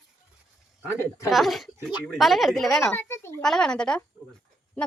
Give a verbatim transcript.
പല തരത്തില് വേണോ? പല വേണം ചേട്ടാ.